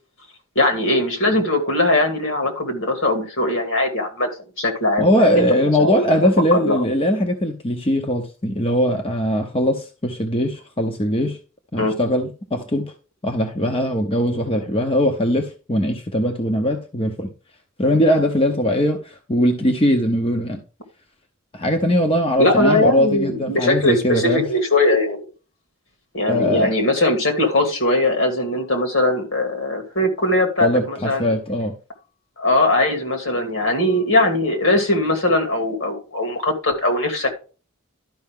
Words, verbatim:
يعني ايه، مش لازم تبقى كلها يعني ليها علاقه بالدراسه او بالشغل، يعني عادي عامه بشكل عام. هو انت مثلا الموضوع الأهداف اللي هي بتفكر لها. اللي هي الحاجات الكليشيه خالص دي، اللي هو آه، أخلص أخش الجيش، أخلص الجيش، آه، مم. أشتغل، أخطب واحدة أحبها وأتجوز واحدة أحبها وأخلف ونعيش في تبات ونبات وزي الفل. تقريبا دي الأهداف اللي هي الطبيعية والكليشيه زي ما بيقولوا يعني. حاجة تانية والله ما أعرفش، أنا لا ببقى راضي يعني جدا في حاجات بشكل زي كده فاهم. سبيسيفيكلي شويه يعني. يعني آه، يعني مثلا بشكل خاص شويه، از ان انت مثلا آه، في الكليه بتاعتك طالب مثلا، حاسبات اه. اه عايز مثلا يعني يعني راسم مثلا او او او مخطط او نفسك